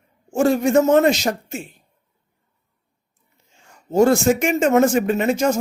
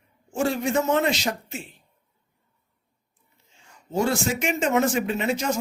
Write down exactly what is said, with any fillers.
ஒரு விதமான சக்தி. ஒரு செகண்ட் மனசு இப்படி நினைச்சா